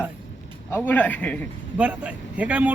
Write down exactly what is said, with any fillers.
अवघड आहे बरं आहे हे काय